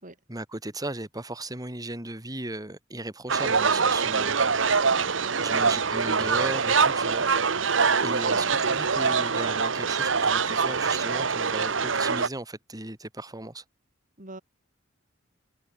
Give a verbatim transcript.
Ouais. Mais à côté de ça, j'avais pas forcément une hygiène de vie, heu, irréprochable dans le sens où, heu, je mangeais quand même dehors et tout, tu vois? Et est-ce que tu trouves que, voilà, il y a quelque chose que tu aurais pu faire justement pour, heu, optimiser en fait tes tes performances? Bah